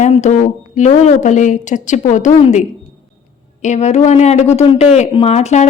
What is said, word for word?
భయంతో లోపలే చచ్చిపోతూ ఉంది. ఎవరు అని అడుగుతుంటే మాట్లాడ